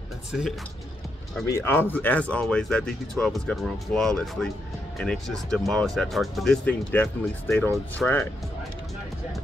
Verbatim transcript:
that's it. I mean, as always, that D T twelve is gonna run flawlessly, and it just demolished that target. But this thing definitely stayed on track.